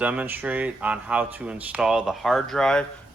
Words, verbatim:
demonstrate on how to install the hard drive